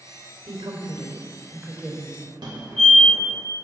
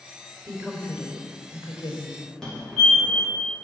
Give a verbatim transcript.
Be comforted and forgive.